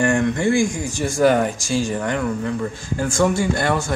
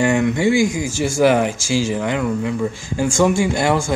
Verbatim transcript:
And maybe it's just uh, I changed it. I don't remember. And something else